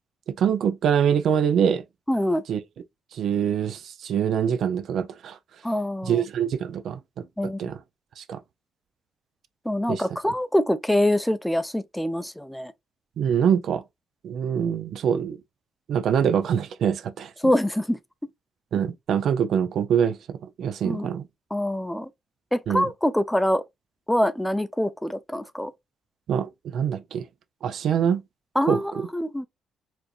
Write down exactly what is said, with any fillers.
で、韓国からアメリカまでで、はいはい。じゅう、じゅう、じゅう何時間でかかったかな。ああ、じゅうさんじかんとかだっえーたっけな。確か。そう、なんか韓でしたね。国経由すると安いって言いますよね。うん、なんか、うん、そう、なんかなんでかわかんないけど安かったですね。そうですよね。うん。多分韓国の航空会社が安いのうん。かな。ああ。え、韓うん。国からは何航空だったんですか？まあ、なんだっけ。アシアナああ、航空はいはい。